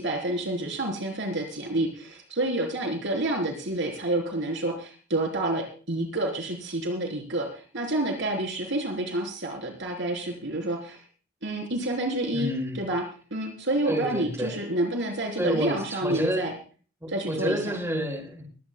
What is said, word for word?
百份甚至上千份的简历，所以有这样一个量的积累，才有可能说得到了一个，只是其中的一个。那这样的概率是非常非常小的，大概是比如说，嗯，一千分之一，对嗯，吧？嗯，所以我不知对道你就对对，是能不能在这对，个我量上我觉得面再再去我我觉得就做一下。是